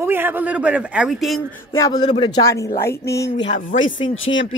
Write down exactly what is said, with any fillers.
We have a little bit of everything. We have a little bit of Johnny Lightning. We have Racing Champion.